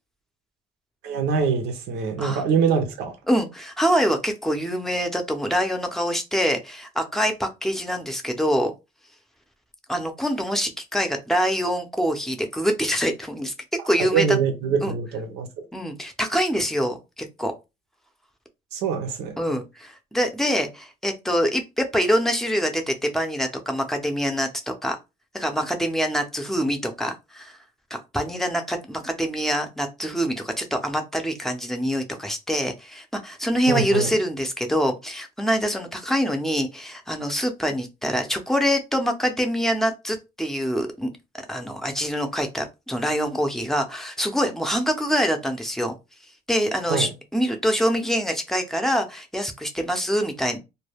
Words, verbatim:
いや、ないですね。なんか、あ、有名なんですか？うん。ハワイは結構有名だと思う。ライオンの顔して赤いパッケージなんですけど、あの、今度もし機会がライオンコーヒーでググっていただいてもいいんですけど、結構あ、有名だ。今ね、ググっうん、てみようと思います。うん。高いんですよ、結構。そうなんですね。うん。で、で、えっと、いやっぱいろんな種類が出てて、バニラとかマカデミアナッツとか、だからマカデミアナッツ風味とか、かバニラナカ、マカデミアナッツ風味とか、ちょっと甘ったるい感じの匂いとかして、まあ、その辺は許はいはい。せるんですけど、この間その高いのに、あの、スーパーに行ったら、チョコレートマカデミアナッツっていう、あの、味の書いた、そのライオンコーヒーが、すごい、もう半額ぐらいだったんですよ。で、あの、しはい。見ると賞味期限が近いから安くしてますみたい